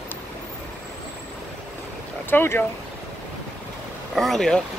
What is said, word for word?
I told y'all earlier